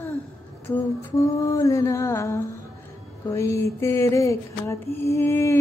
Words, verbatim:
तू भूलना कोई तेरे खातिर